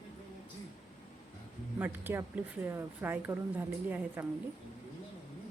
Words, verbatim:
मटकी आपली फ्राय करून झालेली आहे चांगली.